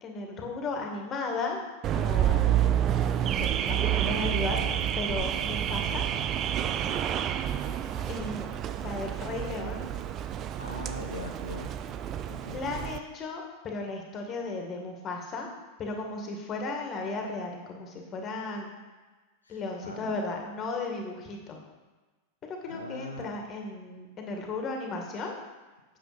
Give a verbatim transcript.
En el rubro animada, o no sé, no sé si me pueden ayudar, pero me pasa en la del Rey León. La han hecho, pero la historia de, de Mufasa, pero como si fuera en la vida real, como si fuera leoncito de verdad, Ah, no de dibujito. Pero creo que entra ah, en, en el rubro animación.